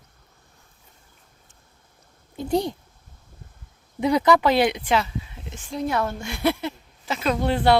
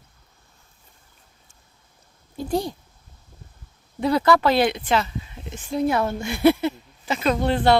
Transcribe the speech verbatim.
Іди. Диви, капає ця слюня, он так облизала.